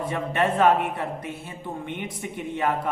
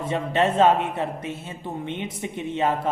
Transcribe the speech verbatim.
जब डज आगे करते हैं तो मीट्स क्रिया का